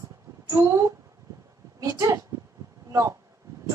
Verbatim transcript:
two meter? No.